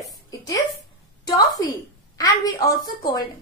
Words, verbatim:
It is toffee, and we also call